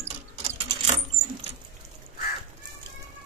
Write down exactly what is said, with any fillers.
(no speech)